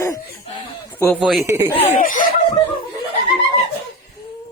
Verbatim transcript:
Pupoy.